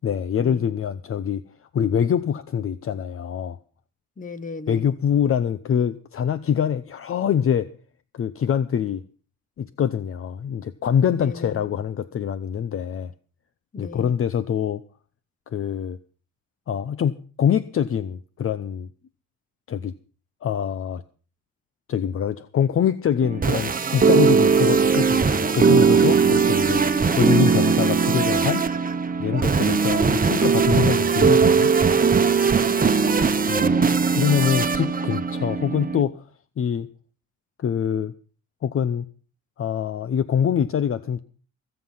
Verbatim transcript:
네, 예를 들면 저기 우리 외교부 같은 데 있잖아요. 네네네. 외교부라는 그 산하 기관에 여러 이제 그 기관들이 있거든요. 이제 네네. 관변단체라고 하는 것들이 막 있는데 이제 네. 그런 데서도 그, 어, 좀 공익적인 그런 저기, 어, 저기 뭐라 그러죠? 공, 공익적인 그런 입장들이 주로 있거든요. 그 중에서도 이 조재민 변호사가 부르는 한 예를 들어서 상처 받는 것이 있는데 음, 그러면은 집 근처 혹은 또 이 그 혹은 어 이게 공공 일자리 같은